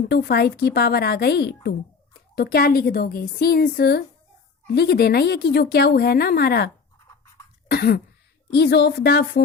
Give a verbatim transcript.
Into five की power आ गई to. तो क्या लिख दोगे, सिंस लिख देना ये कि जो क्या है ना हमारा इज ऑफ द